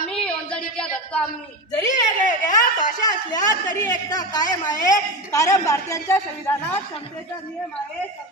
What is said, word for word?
आम्ही ओंजळीच्या दत्तो आम्ही जरी वेगवेगळ्या भाषा असल्या तरी एकता कायम आहे, कारण भारतीयांच्या संविधानात समतेचा नियम आहे.